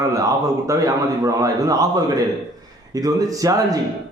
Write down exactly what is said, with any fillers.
Offer கொடுத்தாவே ஏமாத்தி போடுவாங்களா? இது வந்து ஆஃபர் கிடையாது, இது வந்து சேலஞ்சிங்.